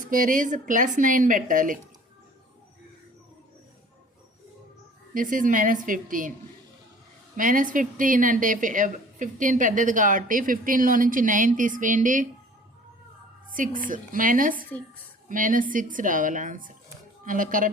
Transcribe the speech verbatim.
Square is plus nine పెట్టాలి. This is minus fifteen. Minus fifteen అంటే fifteen పెద్దది కాబట్టి ఫిఫ్టీన్లో నుంచి నైన్ తీసివేయండి. Six minus six minus six రావాలి ఆన్సర్. అలా కరెక్ట్